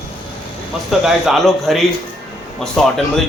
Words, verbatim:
मस्त काय आलो घरी, मस्त हॉटेलमध्ये